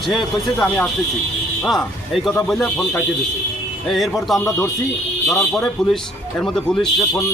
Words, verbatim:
সে কইছে যে আমি আসতেছি, হ্যাঁ এই কথা বললে ফোন কাটিয়ে দিচ্ছে। এরপর তো আমরা ধরছি, ধরার পরে পুলিশ এর মধ্যে পুলিশে ফোন